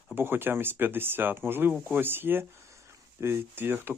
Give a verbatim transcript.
або хоча б із п'ятдесят. Можливо, у когось є. Як то